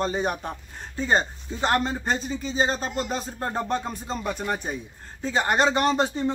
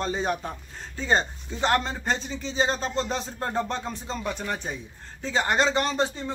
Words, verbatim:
ले जाता, ठीक है, क्योंकि आप मैन्युफैक्चरिंग कीजिएगा तो आपको दस रुपये डब्बा कम से कम बचना चाहिए, ठीक है। अगर गाँव बस्ती में